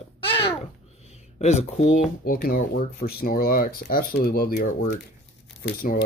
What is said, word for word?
There we go. That is a cool looking artwork for Snorlax. Absolutely love the artwork for Snorlax.